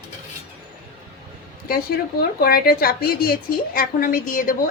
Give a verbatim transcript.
গ্যাসের উপর কড়াইটা চাপিয়ে দিয়েছি। এখন আমি দিয়ে দেবো